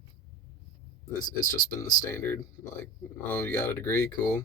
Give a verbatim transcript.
This it's just been the standard, like, "Oh, you got a degree? Cool."